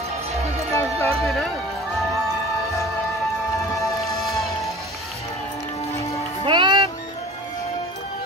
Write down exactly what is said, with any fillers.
Çünkü mazlar değil ha.